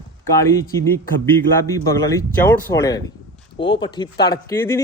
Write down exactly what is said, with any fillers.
ਕਾਲੀ ਚੀਨੀ ਖੱਬੀ ਗੁਲਾਬੀ ਬਗਲ ਵਾਲੀ ਚੌਂਹਠ ਸੌਲਿਆਂ ਦੀ ਉਹ ਪੱਠੀ ਤੜਕੇ ਦੀ